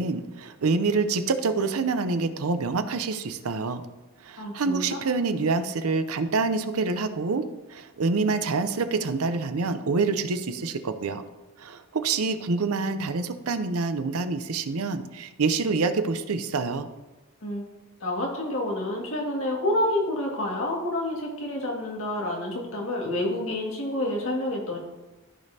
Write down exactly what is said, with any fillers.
의미를 직접적으로 설명하는 게 더 명확하실 수 있어요. 아, 한국식 진짜? 표현의 뉘앙스를 간단히 소개를 하고 의미만 자연스럽게 전달을 하면 오해를 줄일 수 있으실 거고요. 혹시 궁금한 다른 속담이나 농담이 있으시면 예시로 이야기해 볼 수도 있어요. 음, 나 같은 경우는 최근에 "호랑이 굴에 가야 호랑이 새끼를 잡는다."라는 속담을 외국인 친구에게 설명했더니